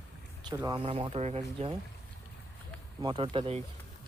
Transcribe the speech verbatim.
চলো আমরা মোটরের কাছে যাই, মোটরটা দেখি।